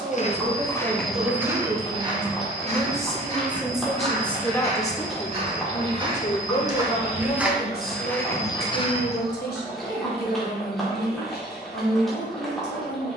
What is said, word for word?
Without this thinking, and you have to go around your heads in rotation, and we